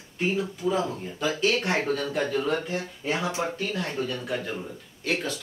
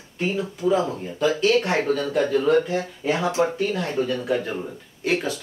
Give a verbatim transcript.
तीन पूरा हो गया, तो एक हाइड्रोजन का जरूरत है, यहाँ पर तीन हाइड्रोजन का जरूरत है, एक